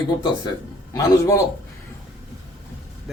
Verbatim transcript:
করতেছে মানুষ বলো